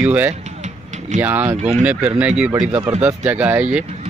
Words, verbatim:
View है। यहाँ घूमने फिरने की बड़ी ज़बरदस्त जगह है ये।